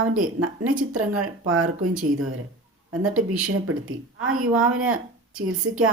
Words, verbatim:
അവൻ്റെ നഗ്നചിത്രങ്ങൾ പാർക്കുകയും ചെയ്തു അവർ. എന്നിട്ട് ഭീഷണിപ്പെടുത്തി. ആ യുവാവിന് ചികിത്സിക്കാൻ